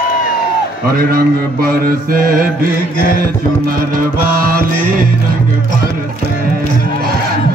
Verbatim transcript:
हरे रंग बरसे भीगे चुनर वाली रंग बरसे